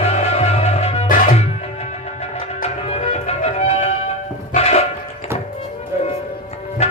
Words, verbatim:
(no speech)